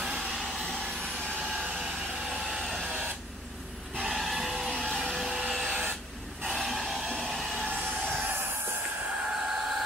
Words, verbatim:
(no speech)